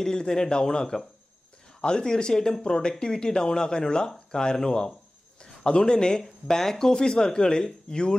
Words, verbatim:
രീതിയിൽ തന്നെ ഡൗൺ ആക്കാം. അത് തീർച്ചയായിട്ടും പ്രൊഡക്ടിവിറ്റി ഡൗൺ ആക്കാനുള്ള കാരണവുമാകും. അതുകൊണ്ട് തന്നെ ബാക്ക് ഓഫീസ് വർക്കുകളിൽ യൂണിറ്റ്